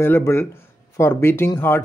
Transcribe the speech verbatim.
available for beating heart